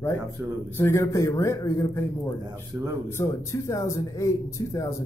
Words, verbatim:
right? Absolutely. So you're going to pay rent or you're going to pay mortgage? Absolutely. So in two thousand eight and two thousand